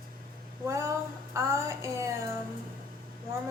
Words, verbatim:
Well, I am warming